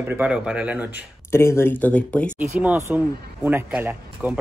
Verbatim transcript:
Me preparo para la noche. Tres doritos después. Hicimos un, una escala. Compré